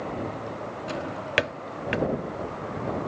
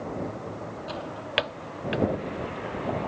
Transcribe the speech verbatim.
(no speech)